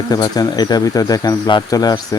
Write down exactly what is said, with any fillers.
দেখতে পাচ্ছেন এটার ভিতরে দেখেন ব্লাড চলে আসছে।